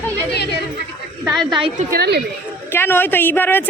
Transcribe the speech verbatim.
দায়িত্ব কেন নেবে? কেন ওই তো এইবার হয়েছে